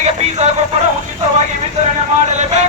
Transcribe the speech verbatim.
ಬೀಜ ಗೊಬ್ಬರ ಉಚಿತವಾಗಿ ವಿತರಣೆ ಮಾಡಲೇಬೇಕು.